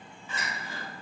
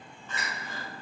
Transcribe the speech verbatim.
(no speech)